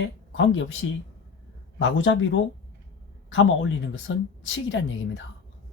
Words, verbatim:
관계없이 마구잡이로 감아 올리는 것은 치기란 얘기입니다.